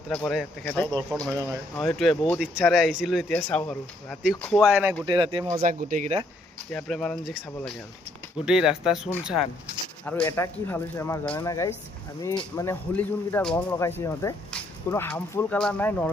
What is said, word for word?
কৰে তেখেতে দৰ্শন হয় না অঁ এইটোৱে বহুত ইচ্ছাৰে আহিছিলোঁ এতিয়া চাওঁ আৰু ৰাতি খোৱাই নাই গোটেই ৰাতি মজাক গোটেইকেইটা এতিয়া প্ৰেমানন্দজিক চাব লাগে আৰু গোটেই ৰাস্তা চুনচান আৰু এটা কি ভাল হৈছে আমাৰ জানে না গাইজ আমি মানে হোলী যোনকেইটা ৰং লগাইছে সিহঁতে কোনো হাৰ্মফুল কালাৰ নাই